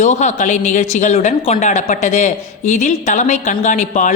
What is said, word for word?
யோகா கலை நிகழ்ச்சிகளுடன் கொண்டாடப்பட்டது. இதில் தலைமை கண்காணிப்பாளர்